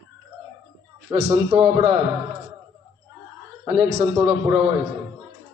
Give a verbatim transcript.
સંતો આપણા અનેક સંતોનો પુરાવા છે.